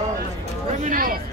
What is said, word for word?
Criminal.